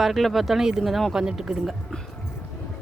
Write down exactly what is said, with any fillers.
பார்க்கில் பார்த்தாலும் இதுங்க தான் உட்காந்துட்டு இருக்குதுங்க.